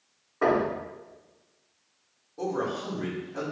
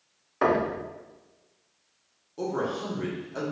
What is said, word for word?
Over a hundred, and